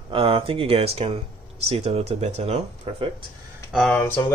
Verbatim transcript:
Uh, I think you guys can see it a little better now. Perfect. Um, so I'm